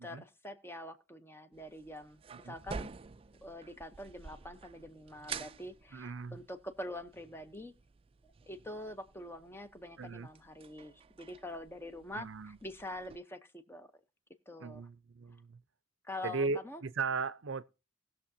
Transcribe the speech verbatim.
terset ya waktunya dari jam misalkan uh, di kantor jam delapan sampai jam lima, berarti hmm. untuk keperluan pribadi itu waktu luangnya kebanyakan hmm. di malam hari. Jadi kalau dari rumah hmm. bisa lebih fleksibel gitu. Hmm. Kalau Jadi kamu bisa mau